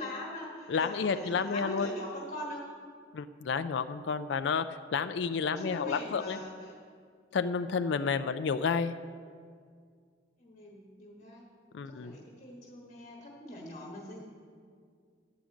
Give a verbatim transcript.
Lá y hệt như lá me luôn. Ừm, lá nhỏ con con và nó lá nó y như lá me hoặc lá phượng ấy, thân nó thân mềm mềm và nó nhiều gai. Ừm, ừm. Ừm, ừm.